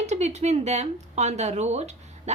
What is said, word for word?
Between them on the road, the